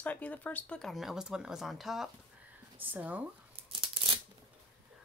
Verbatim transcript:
might be the first book. I don't know. It was the one that was on top. So